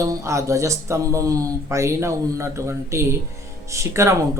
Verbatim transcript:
ఆ ధ్వజస్తంభం పైన ఉన్నటువంటి శిఖరం ఉంటుంది.